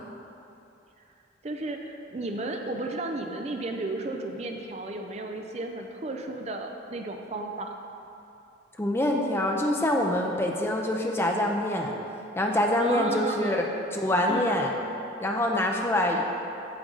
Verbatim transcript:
就是你们，我不知道你们那边，比如说煮面条，有没有一些很特殊的那种方法？煮面条就像我们北京就是炸酱面，然后炸酱面就啊，是煮完面，然后拿出来